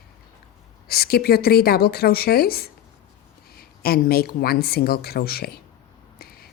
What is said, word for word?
skip your three double crochets and make one single crochet.